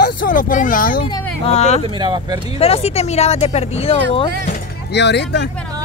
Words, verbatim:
Solo por un lado. Ah. Pero te mirabas perdido. Pero si te mirabas de perdido vos. ¿Y ahorita?